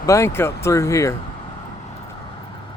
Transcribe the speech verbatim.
bank up through here.